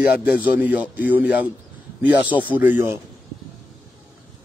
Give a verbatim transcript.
ya dezoni yo iyo ni ya ni ya sofure yo